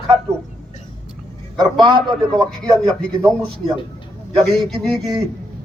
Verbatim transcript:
Katu Karpado de Kawakian ya Piginong Musliang Yagi Kinigi